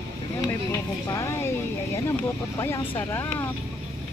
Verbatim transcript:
Ayan, may buko pie. Ayan ang buko pie, ang sarap.